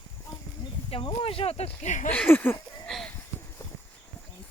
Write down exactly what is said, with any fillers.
จะมู้โชว์ตัว